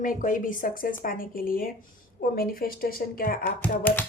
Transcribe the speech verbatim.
में कोई भी सक्सेस पाने के लिए वो मैनिफेस्टेशन क्या आपका वर्क